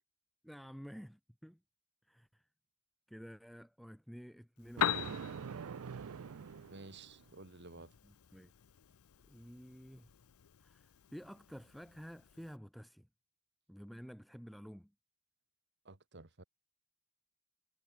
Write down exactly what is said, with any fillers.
يا عم كده. اه اتنين اتنين واحد. ماشي، قول لي اللي بعده. ماشي. ايه ايه اكتر فاكهة فيها بوتاسيوم، بما انك بتحب العلوم؟ اكتر